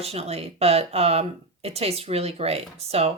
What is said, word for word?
unfortunately, but um, it tastes really great. So